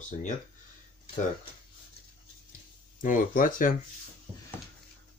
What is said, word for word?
Нет. Так. Новое платье.